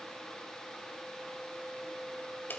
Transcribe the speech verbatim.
(no speech)